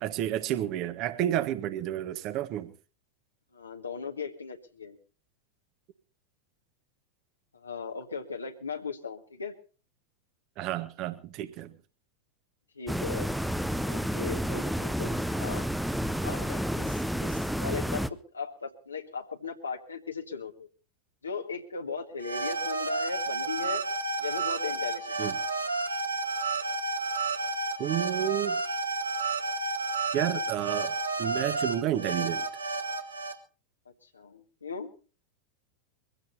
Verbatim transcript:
अच्छी अच्छी मूवी है, एक्टिंग काफी बढ़िया जबरदस्त है ना उसमें। हाँ, दोनों की एक्टिंग अच्छी है। ओके ओके, लाइक मैं पूछता हूँ, ठीक है। हाँ हाँ ठीक है। ठीक है, लाइक आप आप लाइक आप अपना पार्टनर किसे चुनो, जो एक बहुत हिलेरियस बंदा है, बंदी है, या फिर बहुत इंटेलिजेंट है। हम्म, हम्म, यार अ, मैं चुनूंगा इंटेलिजेंट। अच्छा, क्यों?